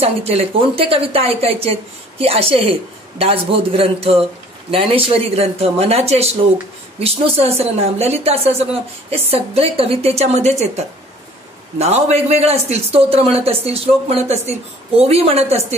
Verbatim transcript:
सांगितलेले कोणते कविता ऐकायचे की असे हे दासबोध ग्रंथ, ज्ञानेश्वरी ग्रंथ, मनाचे श्लोक, विष्णू सहस्रनाम, ललिता सहस्रनाम हे सगळे कवितेच्या मध्येच येतात. नाव वेगवेगळं असतील, स्तोत्र म्हणत असतील, श्लोक म्हणत असतील, ओवी म्हणत असतील,